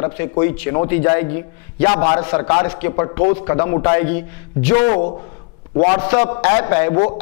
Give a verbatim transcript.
तरफ से कोई चुनौती जाएगी या भारत सरकार इसके ऊपर ठोस कदम उठाएगी। जो व्हाट्सएप ऐप है वो